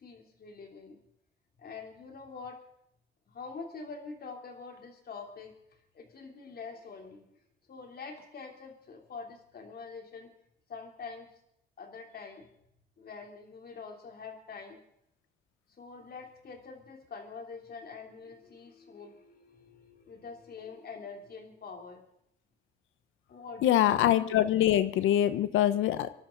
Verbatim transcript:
feels relieving. And you know what? How much ever we talk about this topic, it will be less only. So let's catch up for this conversation sometimes other time when you will also have time. So let's catch up this conversation and we will see soon with the same energy and power. What do you Yeah, I think? totally agree because we,